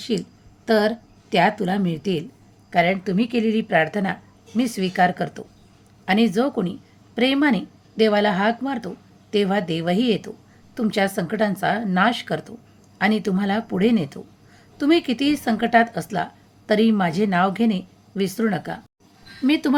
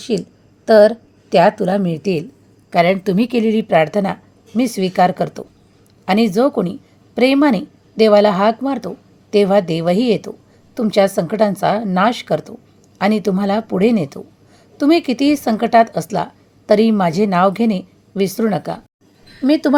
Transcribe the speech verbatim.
करशील तर त्या तुला मिळतील, कारण तुम्ही केलेली प्रार्थना मी स्वीकार करतो. आणि जो कोणी प्रेमाने देवाला हाक मारतो तेव्हा देवही येतो, तुमच्या संकटांचा नाश करतो आणि तुम्हाला पुढे नेतो. तुम्ही कितीही संकटात असला तरी माझे नाव घेणे विसरू नका. मी तुम्हाला